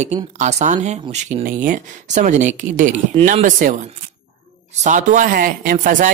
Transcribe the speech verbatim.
लेकिन आसान है, मुश्किल नहीं है, समझने की देरी है। नंबर सेवन, सातवां है एम्फसाइज